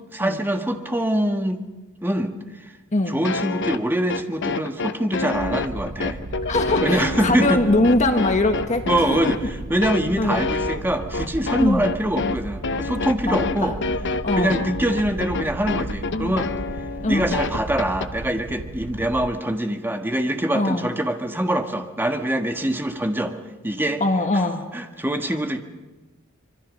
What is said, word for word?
사실은 소통은 음. 좋은 친구들, 오래된 친구들은 소통도 잘 안 하는 것 같아. 왜냐면 가벼운 농담 막 이렇게? 어, 왜냐면 이미 음. 다 알고 있으니까 굳이 설명을 할 필요가 없거든. 소통 필요 없고 어. 그냥 느껴지는 대로 그냥 하는 거지. 그러면 음. 네가 잘 받아라. 내가 이렇게 내 마음을 던지니까 네가 이렇게 받든 어. 저렇게 받든 상관없어. 나는 그냥 내 진심을 던져. 이게 어, 어. 좋은 친구들